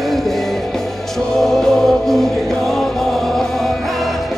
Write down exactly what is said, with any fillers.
천국의 영원한